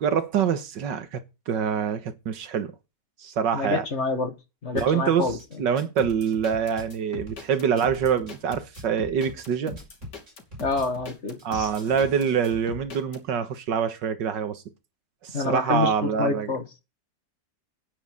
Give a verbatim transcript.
جربتها بس لأ كانت كانت مش حلوة الصراحة ما جاتش يعني. معايا برضه، ما لو جاتش أنت معايا بُص، خالص يعني. لو أنت ال يعني بتحب الألعاب شبه بت عارف Apex Legends؟ آه، عارف آه، Apex. اللعبة دي ال اليومين دول ممكن أخش ألعبها شوية كده حاجة بسيطة، بس أنا ما باحبش الصراحة لا ما Fortnite ج خالص.